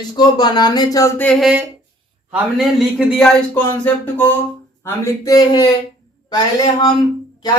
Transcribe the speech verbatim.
इसको बनाने चलते हैं। हमने लिख दिया इस कॉन्सेप्ट को, हम लिखते हैं। पहले हम क्या